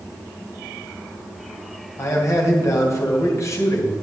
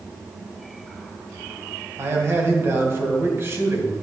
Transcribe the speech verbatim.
I have had him down for a week's shooting.